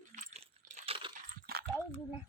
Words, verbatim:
Baby na.